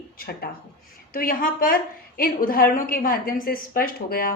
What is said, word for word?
छटा हो। तो यहाँ पर इन उदाहरणों के माध्यम से स्पष्ट हो गया